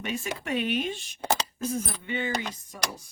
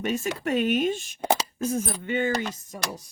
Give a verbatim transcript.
basic beige. This is a very subtle